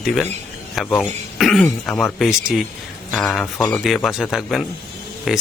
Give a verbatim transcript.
দিবেন এবং আমার পেজটি ফলো দিয়ে পাশে থাকবেন।